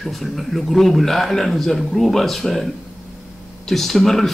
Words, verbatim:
شوف الجروب الأعلى نزل جروب أسفل، تستمر